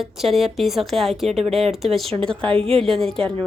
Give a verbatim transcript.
ചെറിയ പീസൊക്കെ ആക്കിയിട്ട് ഇവിടെ എടുത്ത് വെച്ചിട്ടുണ്ട്. ഇത് കഴിയില്ലെന്ന് എനിക്ക് അറിഞ്ഞു.